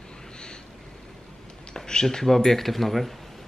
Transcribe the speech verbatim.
Przyszedł chyba obiektyw nowy.